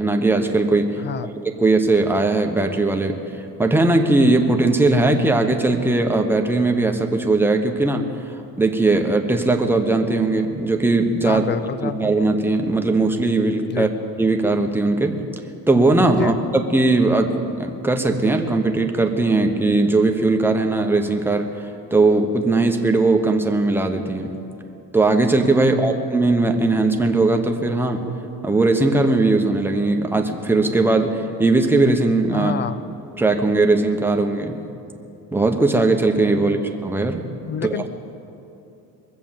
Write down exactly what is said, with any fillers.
ना कि आजकल कोई हाँ कोई ऐसे आया है बैटरी वाले। बट है ना कि ये पोटेंशियल है कि आगे चल के अ, बैटरी में भी ऐसा कुछ हो जाएगा, क्योंकि ना देखिए अ, टेस्ला को तो आप जानते ही होंगे, जो कि हाँ ज़्यादा बिल्कुल जानता कार हूँ। बनाती हैं, मतलब मोस्टली ईवी जी ईवी कार होती हैं उनके। तो वो ना जी अ, मतलब कि अ, कर सकती हैं, कम्पिटिट करती हैं कि जो भी फ्यूल कार है ना, रेसिंग कार, तो उतना ही स्पीड वो कम समय में ला देती हैं। तो आगे चल के भाई और में इन्हेंसमेंट होगा तो फिर हाँ वो रेसिंग कार में भी यूज़ होने लगेंगी आज। फिर उसके बाद ईवीज के भी रेसिंग हाँ ट्रैक होंगे, रेसिंग कार होंगे, बहुत कुछ आगे चल के इवोल्यूशन होगा यार। तो लेकिन